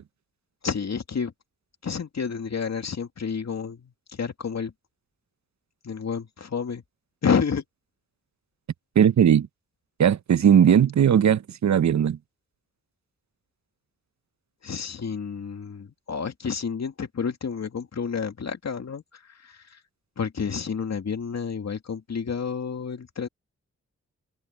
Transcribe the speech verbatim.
Sí, es que, ¿qué sentido tendría ganar siempre y como quedar como el, el buen fome? ¿Qué preferís? ¿Quedarte sin diente o quedarte sin una pierna? Sin... Oh, es que sin dientes por último me compro una placa, ¿o no? Porque sin una pierna igual complicado el tratamiento.